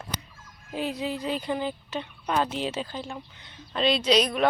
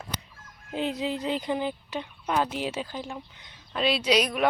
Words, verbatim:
এই যে এই যে এখানে একটা পা দিয়ে দেখাইলাম, আর এই যে এইগুলো